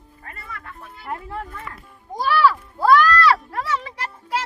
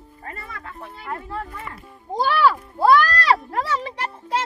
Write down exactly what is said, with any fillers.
Ay, nama takonya. Ay, non, mana? Wow, wow, nama mencapai